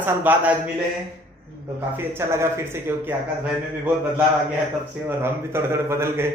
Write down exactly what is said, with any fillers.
साल बाद आज मिले हैं तो काफी अच्छा लगा फिर से, क्योंकि आकाश भाई में भी बहुत बदलाव आ गया है तब से और हम भी थोड़े थोड़े बदल गए।